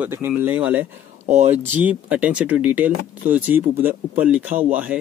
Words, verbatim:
देखने मिलने वाला है। और जीप अटेंशन टू डिटेल, तो जीप ऊपर लिखा हुआ है।